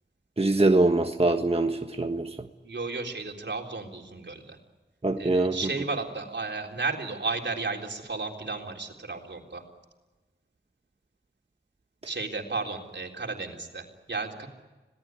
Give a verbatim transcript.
Rize'de olması lazım yanlış hatırlamıyorsam. Yo yo şeyde Trabzon'da Uzungöl'de. Hadi ya. Ee, Hı şey hı. var hatta e, neredeydi o Ayder Yaylası falan filan var işte Trabzon'da. Şeyde pardon e, Karadeniz'de. Ya